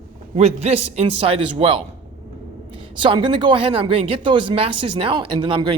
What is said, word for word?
with this inside as well. So I'm going to go ahead and I'm going to get those masses now, and then I'm going